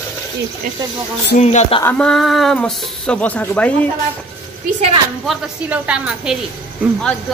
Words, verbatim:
सुँगुरा त आमा मस्सो बसाएको भाइ पिसेर हाल्नु पर्छ सिलौटामा फेरि